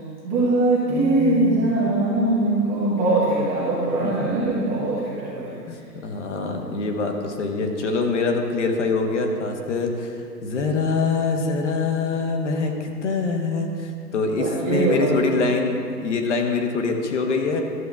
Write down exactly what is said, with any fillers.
बहती जान को बहुत हिट गाना, बहुत पुराना गाना है लेकिन बहुत हिट है भाई। हाँ ये बात तो सही है। चलो मेरा तो क्लियरफाई हो गया, खासकर जरा जरा महकता है, तो हाँ ये इसमें मेरी थोड़ी लाइन, ये लाइन मेरी थोड़ी अच्छी हो गई है।